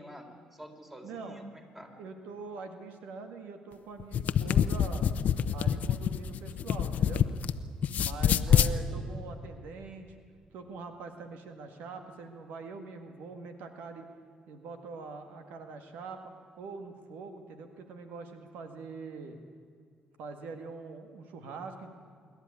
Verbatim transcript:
lá? Só tu sozinho? Não, como é que tá? Eu tô administrando e eu tô com a minha esposa ali conduzindo o pessoal, entendeu? Mas é, tô com um atendente, tô com um rapaz que tá mexendo na chapa, se ele não vai, eu mesmo vou, meto a cara e, e boto a, a cara na chapa, ou no fogo, entendeu? Porque eu também gosto de fazer, fazer ali um, um churrasco.